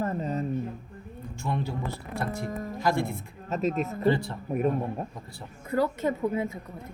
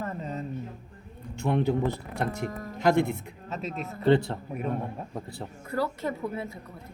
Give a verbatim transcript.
하나는 중앙정보 장치, 아... 하드디스크. 하드디스크? 그렇죠. 뭐 이런 어, 건가? 어, 그렇죠. 그렇게 보면 될 것 같아요.